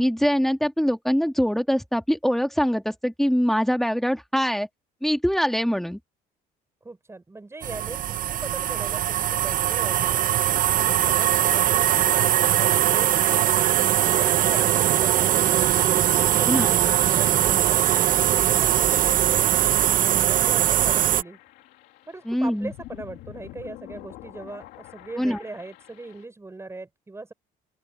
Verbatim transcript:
गीत जे आहे ना, ते आपल्या लोकांना जोडत असतं. आपली ओळख सांगत असतं, की माझा बॅकग्राऊंड हा आहे. मी इथून आले म्हणून. खूप छान. म्हणजे याने किती बदल घडायला सुरू केलाय काय वाटतं? आणि सगळ्यात महत्त्वाचं म्हणजे आता बघतोय, की डिजिटल माध्यमांचा वापर वाढतोय. हो ना. त्यामुळे गाण्यांची क्वालिटी वाढली, गाण्यांची गुणवत्ताही वाढत गेली. खरंच खूप हं. आपलेसापणा वाटतो नाही का, या सगळ्या गोष्टी जेव्हा सगळे हो ना. वेगळे आहेत, सगळे इंग्लिश बोलणारे आहेत किंवा